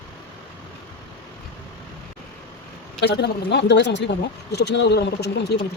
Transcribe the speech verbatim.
இந்த வயசு நம்ம ஸ்லீவ் பண்ணுவோம். ஜஸ்ட் சின்னதாக ஒரு நம்ம போர்ஷன் மட்டும் ஸ்லீவ் பண்ணிக்கலாம்.